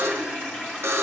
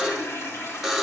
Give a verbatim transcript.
(no speech)